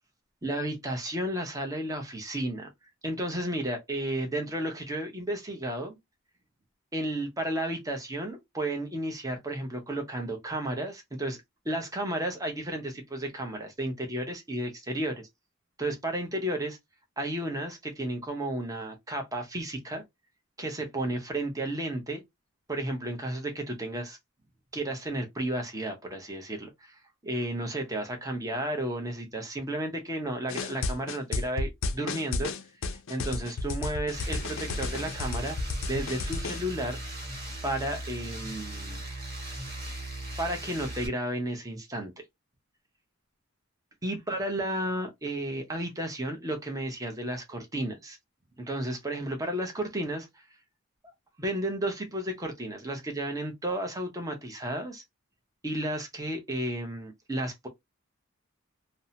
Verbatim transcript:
La habitación, la sala y la oficina. Entonces, mira, eh, dentro de lo que yo he investigado, el- para la habitación pueden iniciar, por ejemplo, colocando cámaras. Entonces, las cámaras, hay diferentes tipos de cámaras, de interiores y de exteriores. Entonces, para interiores, hay unas que tienen como una capa física que se pone frente al lente, por ejemplo, en casos de que tú tengas, quieras tener privacidad, por así decirlo. Eh, no sé, te vas a cambiar o necesitas simplemente que no, la, la cámara no te grabe durmiendo. Entonces tú mueves el protector de la cámara desde tu celular para, em, para que no te grabe en ese instante. Y para la eh, habitación, lo que me decías de las cortinas. Entonces, por ejemplo, para las cortinas, venden dos tipos de cortinas, las que ya vienen todas automatizadas y las que em, las, po-